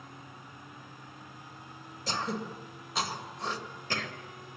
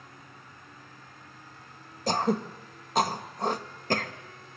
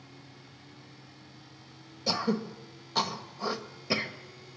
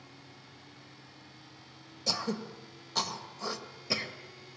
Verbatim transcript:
(no speech)